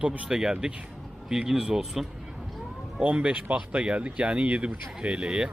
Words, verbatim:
Otobüsle geldik. Bilginiz olsun. on beş bahta geldik. Yani yedi buçuk T L'ye.